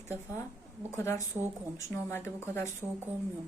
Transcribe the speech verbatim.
İlk defa bu kadar soğuk olmuş. Normalde bu kadar soğuk olmuyor.